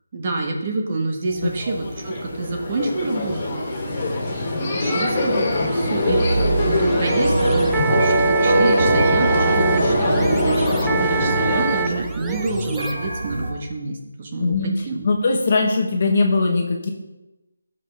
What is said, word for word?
Да, я привыкла, но здесь вообще вот четко ты закончил работу, ушел с работы, всё, и поесть ты хочешь там четыре часа, я тоже в четыре часа, я тоже не должен находиться на рабочем месте, должен его Мгм. покинуть. Ну, то есть раньше у тебя не было никаких